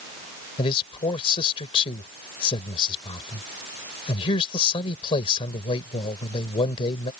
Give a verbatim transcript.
"And his poor sister, too," said Missus Bobbin. "And here's the sunny place on the white wall where they one day met